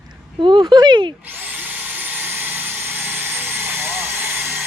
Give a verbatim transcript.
อุ้ย